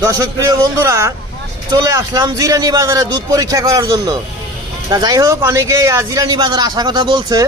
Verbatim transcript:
দর্শক প্রিয় বন্ধুরা, চলে আসলাম জিরানি বাজারে দুধ পরীক্ষা করার জন্য। তা যাই হোক, অনেকেই জিরানি বাজারে আসার কথা বলছে।